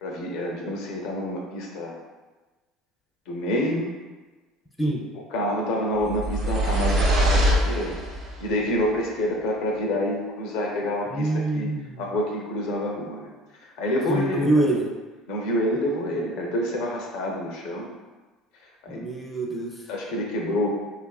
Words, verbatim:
para, digamos assim, estava numa pista do meio, Sim. o carro estava na, na pista a mais à esquerda. E daí virou para a esquerda para virar e cruzar e pegar uma pista aqui, a rua que cruzava a rua, né? Aí levou ele. Não viu ele? Não viu ele, levou ele, cara. Então ele saiu arrastado no chão. Aí, Meu Deus. Acho que ele quebrou